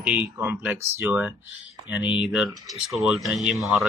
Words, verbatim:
T complex जो है, यानी इधर इसको बोलते हैं ये मुहर्रक